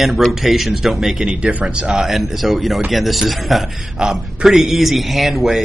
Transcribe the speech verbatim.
and rotations don't make any difference. Uh, and so, you know, again, this is um, pretty easy hand wave